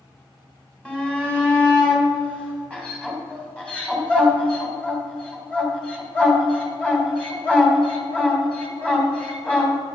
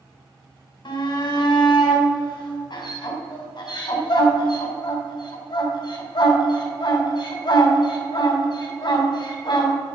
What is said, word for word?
(no speech)